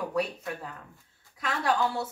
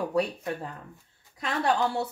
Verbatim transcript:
wait for them. Kind of almost